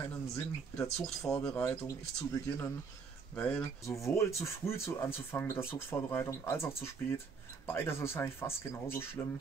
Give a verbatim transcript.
keinen Sinn, mit der Zuchtvorbereitung zu beginnen, weil sowohl zu früh zu anzufangen mit der Zuchtvorbereitung als auch zu spät, beides ist eigentlich fast genauso schlimm.